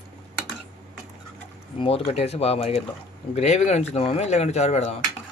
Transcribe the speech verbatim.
మూత పెట్టేసి బాగా మరిగిద్దాం. గ్రేవీగా ఉంచుదాం మమ్మీ, లేకుంటే చారు పెడదాం?